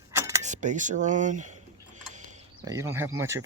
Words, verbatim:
spacer on. Now you don't have much of